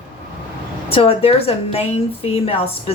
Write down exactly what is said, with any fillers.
So there's a male female specific.